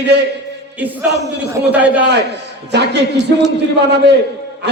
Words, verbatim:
ইসলাম যদি ক্ষমতায় যায় যাকে কৃষিমন্ত্রী বানাবে